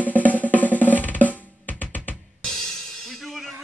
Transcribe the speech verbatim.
(no speech)